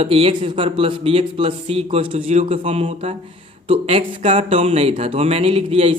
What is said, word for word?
A x square plus B x plus C equals to zero के form में होता है, तो एक्स का टर्म नहीं था तो मैंने लिख दिया